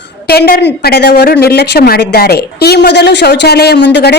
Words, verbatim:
Tender ಪಡೆದವರು ನಿರ್ಲಕ್ಷ್ಯ ಮಾಡಿದ್ದಾರೆ. ಈ ಮೊದಲು ಶೌಚಾಲಯ ಮುಂದುಗಡೆ